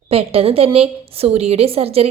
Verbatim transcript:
പെട്ടെന്ന് തന്നെ സൂര്യയുടെ സർജറി